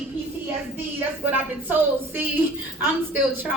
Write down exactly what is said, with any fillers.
P T S D, that's what I've been told. See, I'm still trying.